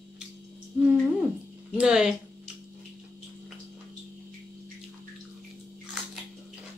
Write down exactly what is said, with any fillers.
อืมเหนื่อย